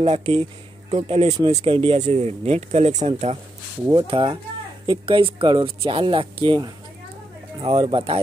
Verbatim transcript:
लाख की टोटल इसमें इसका इंडिया से नेट कलेक्शन था वो था इक्कीस करोड़ चार लाख के। और बताया